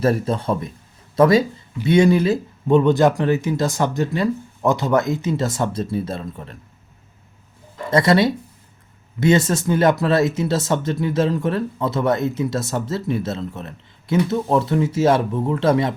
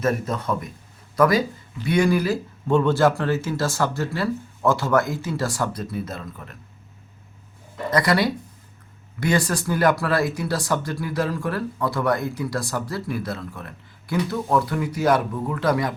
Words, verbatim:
নির্ধারিত হবে। তবে বিএ নিলে বলবো যে আপনারা এই তিনটা সাবজেক্ট নেন অথবা এই তিনটা সাবজেক্ট নির্ধারণ করেন। এখানে বিএসএস নিলে আপনারা এই তিনটা সাবজেক্ট নির্ধারণ করেন অথবা এই তিনটা সাবজেক্ট নির্ধারণ করেন, কিন্তু অর্থনীতি আর ভূগোলটা আমি